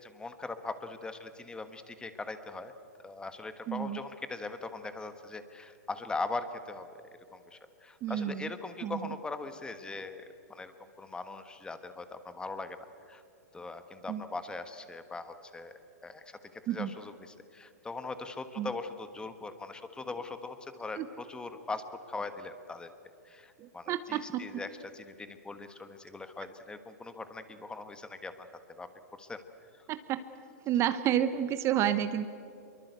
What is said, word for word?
যে মন খারাপ ভাবটা যদি আসলে চিনি বা মিষ্টি খেয়ে কাটাইতে হয়, তো আসলে এটার প্রভাব হুম, যখন কেটে যাবে তখন দেখা যাচ্ছে যে আসলে আবার খেতে হবে এরকম বিষয়। তো আসলে হুম, এরকম কি হুম, কখনো করা হইছে যে মানে এরকম কোন মানুষ যাদের হয়তো আপনার ভালো লাগে না, তো আ কিন্তু হুম, আপনার বাসায় আসছে বা হচ্ছে এ একসাথে খেতে হুম, যাওয়ার সুযোগ হইছে। তখন হয়তো হুম, শত্রুতাবশত জোর কর মানে শত্রুতাবশত হচ্ছে ধরেন প্রচুর ফাস্ট ফুড খাওয়ায় দিলেন তাদেরকে। মানে চিজ-টিজ extra চিনি-টিনি, cold drinks told drinks এগুলো খাওয়াই দিচ্ছেন। এরকম কোন ঘটনা কি কখনো হইছে নাকি আপনার সাথে বা আপনি করছেন? না, এরকম কিছু হয় নাই কিন্তু।